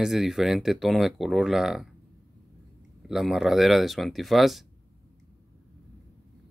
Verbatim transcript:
Es de diferente tono de color la, la amarradera de su antifaz.